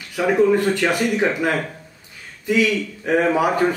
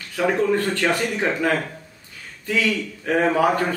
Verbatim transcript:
साढ़े को उन्नीस सौ छियासी की घटना है। तीह मार्च